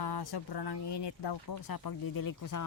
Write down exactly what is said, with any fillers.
Uh, sobra ng init daw po sa pagdidilig ko sa